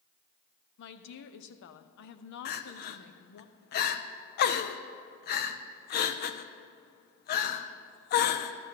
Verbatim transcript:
My dear Isabella, I have not been to make one...